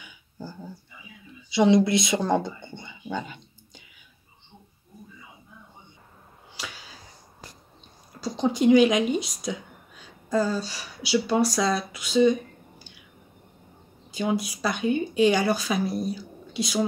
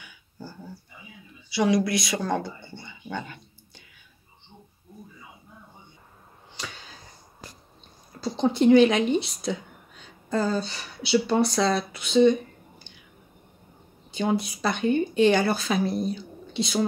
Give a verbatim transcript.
Euh, J'en oublie sûrement beaucoup. Voilà. Pour continuer la liste, euh, je pense à tous ceux qui ont disparu et à leurs familles, qui sont